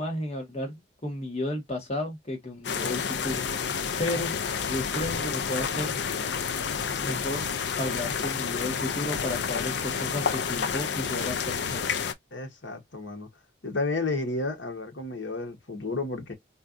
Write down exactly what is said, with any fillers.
más en hablar con mi yo del pasado que con mi yo del futuro. Pero yo creo que lo puedo hacer mejor hablar con mi yo del futuro para saber qué cosas que tiempo y poder hacer. Exacto, mano. Yo también elegiría hablar con mi yo del futuro porque